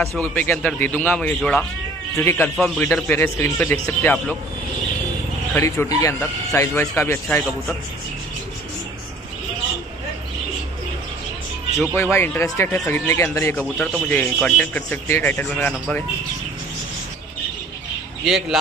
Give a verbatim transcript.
सौ रुपये के अंदर दे दूंगा मैं ये जोड़ा, जो कि कंफर्म ब्रीडर पेयर है। स्क्रीन पे देख सकते हैं आप लोग, खड़ी छोटी के अंदर, साइज वाइज का भी अच्छा है कबूतर। जो कोई भाई इंटरेस्टेड है खरीदने के अंदर ये कबूतर, तो मुझे कांटेक्ट कर सकते हैं। टाइटल में मेरा नंबर है। ये एक